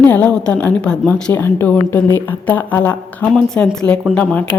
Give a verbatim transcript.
ఎలా అవుతాను అని పద్మాక్షి అంటూ ఉంటుంది. అత్త అలా కామన్ సెన్స్ లేకుండా మాట్లాడు